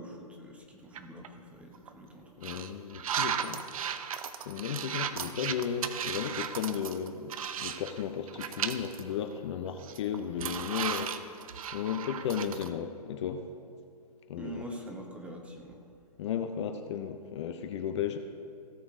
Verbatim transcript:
Foot, c'est qui ton footballeur préféré de tous les temps? Tous les temps. J'ai pas de. J'ai jamais quelqu'un de. de personne en particulier, mais un footballeur qui m'a marqué ou de. Non, peut-être pas Benzema. Et toi? Moi, ce serait Marco Verratti. Ouais, Marco Verratti, t'aimes. Euh, celui qui joue au P S G.